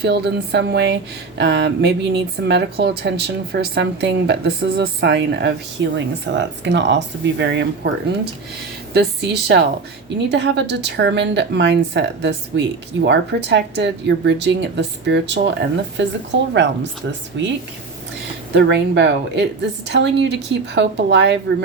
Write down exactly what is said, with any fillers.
field in some way. Uh, maybe you need some medical attention for something, but this is a sign of healing, so that's going to also be very important. The seashell, you need to have a determined mindset this week. You are protected. You're bridging the spiritual and the physical realms this week. The rainbow, it is telling you to keep hope alive. Remember